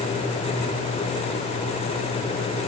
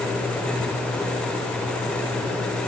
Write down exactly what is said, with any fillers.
(no speech)